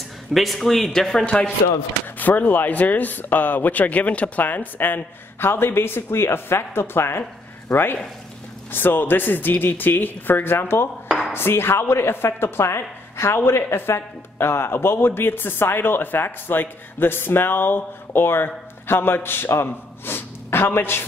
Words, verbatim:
basically different types of fertilizers uh, which are given to plants and how they basically affect the plant, right? So this is D D T, for example. See, how would it affect the plant? How would it affect, uh, what would be its societal effects, like the smell or how much, um, how much